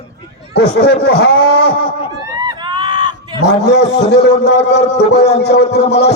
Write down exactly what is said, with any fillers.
कुस्ती पहा मान्य सुनील ओंडाळकर दुबई यांच्या वतीने मला